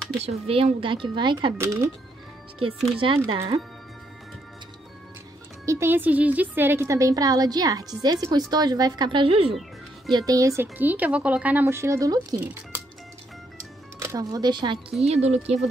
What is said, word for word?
Deixa eu ver um lugar que vai caber. Acho que assim já dá. E tem esse giz de cera aqui também pra aula de artes. Esse com estojo vai ficar pra Juju. E eu tenho esse aqui que eu vou colocar na mochila do Luquinha. Então, vou deixar aqui, do Luquinha, vou